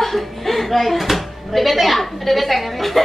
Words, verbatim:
Right. Udah bete ya? Udah bete kan?